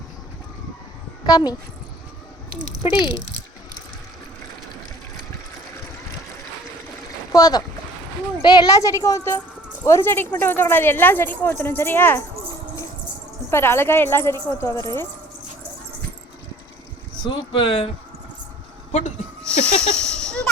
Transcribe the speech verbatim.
காமி இப்படி போதும். இப்போ எல்லா செடிக்கும் ஊற்று, ஒரு செடிக்கு மட்டும் ஊற்றக்கூடாது, எல்லா செடிக்கும் ஊற்றணும் சரியா? இப்போ அழகாக எல்லா செடிக்கும் ஊற்றுவாரு. சூப்பர்.